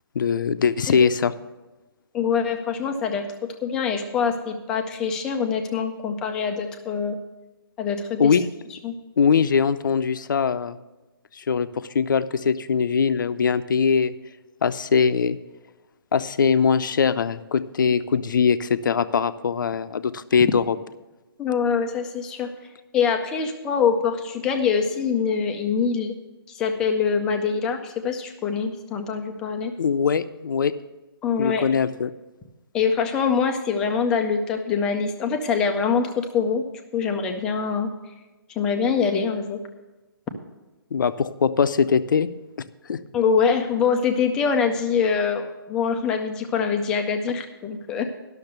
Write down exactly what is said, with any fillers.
de d'essayer ça. Ouais, franchement, ça a l'air trop, trop bien et je crois c'est pas très cher honnêtement comparé à d'autres, heu, à d'autres Oui, destinations. oui, j'ai entendu ça, heu, sur le Portugal, que c'est une ville ou bien un pays assez assez moins cher, heu, côté coût de vie et cetera par rapport à à d'autres pays d'Europe. Ouais, ouais, ça c'est sûr et après je crois au Portugal, il y a aussi une, une île qui s'appelle, heu, Madeira. Je sais pas si tu connais, si tu as entendu parler? Ouais, ouais, je connais Ouais un peu. et franchement, moi, c'est vraiment dans le top de ma liste. En fait, ça a l'air vraiment trop, trop beau. Du coup, j'aimerais bien j'aimerais bien y aller un jour. Bah, pourquoi pas cet été? Ouais, bon, cet été, on a dit, heu, bon, on avait dit qu'on avait dit Agadir, donc heu